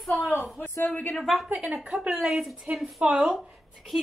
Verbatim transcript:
foil. So we're going to wrap it in a couple of layers of tin foil to keep